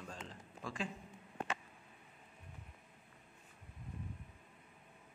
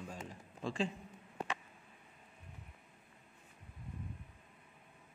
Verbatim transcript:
bala. Okay.